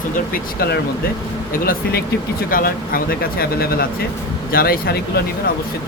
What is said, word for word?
সুন্দর পিচ কালারের মধ্যে। এগুলো সিলেক্টিভ কিছু কালার আমাদের কাছে অ্যাভেলেবেল আছে। যারা এই শাড়িগুলো নেবেন অবশ্যই